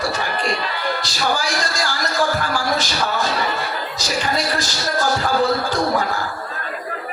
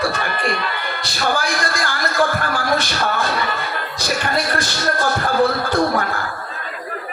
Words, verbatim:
থাকে। সবাই যদি আন কথা মানুষ হয়, সেখানে কৃষ্ণ কথা বলতেও মানা।